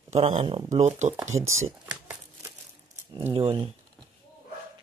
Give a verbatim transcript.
parang ano, Bluetooth headset. Yun.